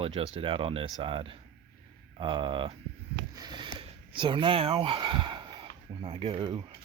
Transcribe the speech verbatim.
adjusted out on this side. Uh, so now when I go